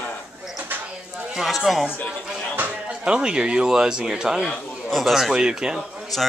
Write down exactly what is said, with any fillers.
Well, let's go home. I don't think you're utilizing your time the oh, best sorry. way you can. Sorry.